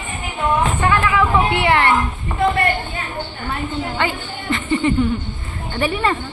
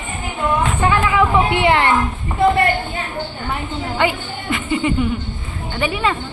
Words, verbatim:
Saka nakaupo yan. Kumain ka na. Ay! Dali na.